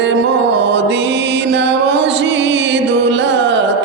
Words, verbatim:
মদিনাবাসী